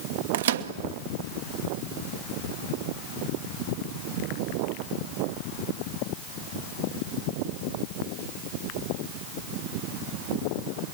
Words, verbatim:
(no speech)